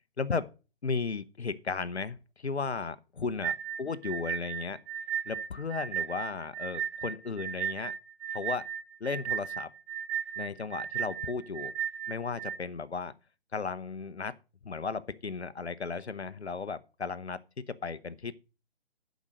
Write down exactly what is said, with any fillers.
แล้วแบบมีเหตุการณ์ไหมที่ว่าคุณน่ะพูดอยู่อะไรเงี้ยแล้วเพื่อนหรือว่าเอ่อคนอื่นอะไรเงี้ยเขาอะเล่นโทรศัพท์ในจังหวะที่เราพูดอยู่ไม่ว่าจะเป็นแบบว่ากำลังนัดเหมือนว่าเราไปกินอะไรกันแล้วใช่ไหมเราก็แบบกำลังนัดที่จะไปกันที่